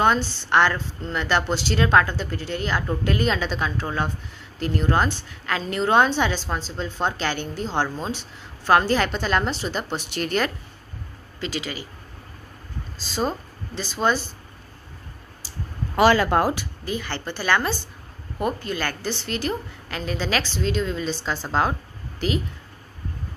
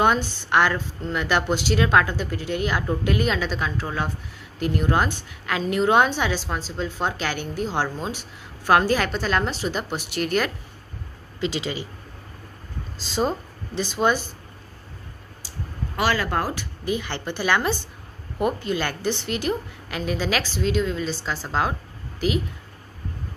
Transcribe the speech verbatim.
Neurons are the posterior part of the pituitary are totally under the control of the neurons, and neurons are responsible for carrying the hormones from the hypothalamus to the posterior pituitary. So this was all about the hypothalamus. Hope you like this video, and in the next video we will discuss about the